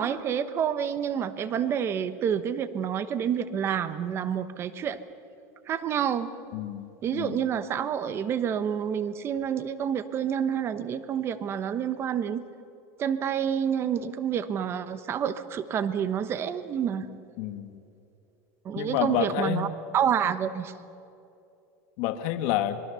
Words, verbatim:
Nói thế thôi nhưng mà cái vấn đề từ cái việc nói cho đến việc làm là một cái chuyện khác nhau. Ví dụ như là xã hội bây giờ mình xin ra những cái công việc tư nhân hay là những cái công việc mà nó liên quan đến chân tay, những công việc mà xã hội thực sự cần thì nó dễ, nhưng mà ừ. những nhưng cái mà công việc thấy, mà nó ảo hòa rồi. Bà thấy là